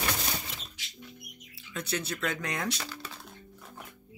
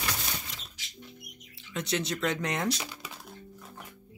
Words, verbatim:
A gingerbread man.